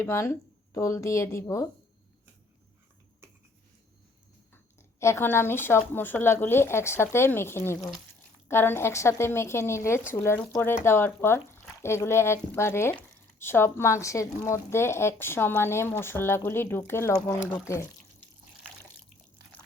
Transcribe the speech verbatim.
পরিমাণ তেল দিয়ে দিব। এখন আমি সব মশলাগুলি একসাথে মেখে নিব, কারণ একসাথে মেখে নিলে চুলার উপরে দেওয়ার পর এগুলো একবারে সব মাংসের মধ্যে এক সমানে মশলাগুলি ঢুকে লবণ ঢুকে।